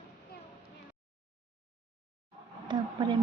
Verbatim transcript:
ତାପରେ